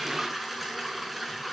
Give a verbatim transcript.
(no speech)